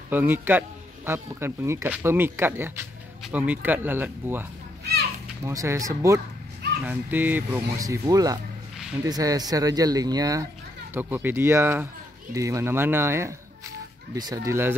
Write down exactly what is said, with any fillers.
pengikat, ah, bukan pengikat, pemikat ya, pemikat lalat buah. Mau saya sebut nanti promosi pula. Nanti saya share aja linknya, Tokopedia, di mana-mana ya, bisa di Lazada.